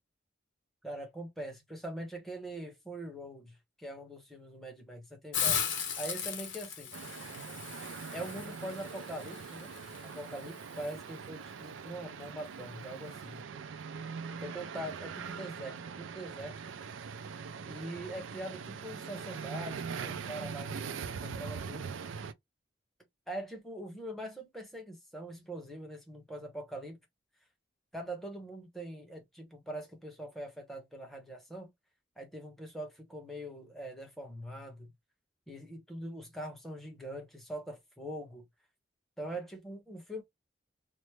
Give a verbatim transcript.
Cara, compensa. Principalmente aquele Fury Road, que é um dos filmes do Mad Max, né? Tem vários. Aí esse é meio que assim. É um mundo pós-apocalíptico, né? Apocalíptico parece que foi destruído por uma bomba atômica, algo assim. Então tá, é tudo desértico, tudo desértico. E é criado tipo uma sociedade, um cara lá que controla tudo. Aí é tipo, o filme é mais sobre perseguição explosiva nesse mundo pós-apocalíptico. Cada, todo mundo tem, é tipo, parece que o pessoal foi afetado pela radiação. Aí teve um pessoal que ficou meio é, deformado. E, e tudo, os carros são gigantes, solta fogo. Então é tipo um, um filme.